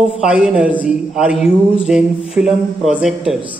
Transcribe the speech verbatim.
of high energy are used in film projectors.